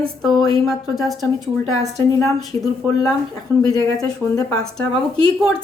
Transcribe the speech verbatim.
तो এইমাত্র জাস্ট আমি চুলটা আঁচড়ে নিলাম, সিঁদুর পরলাম, এখন বেজে গেছে সন্ধ্যে পাঁচটা। বাবু কি করছিস?